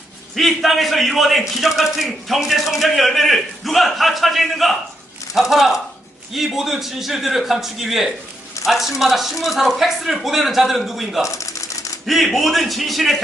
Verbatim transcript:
이 땅에서 이루어낸 기적같은 경제성장의 열매를 누가 다 차지했는가? 답하라. 이 모든 진실들을 감추기 위해 아침마다 신문사로 팩스를 보내는 자들은 누구인가? 이 모든 진실의